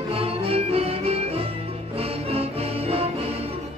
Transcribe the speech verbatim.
(no speech)